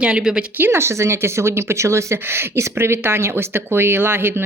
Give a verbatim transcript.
Любі батьки, наше заняття сьогодні почалося із привітання ось такої лагідної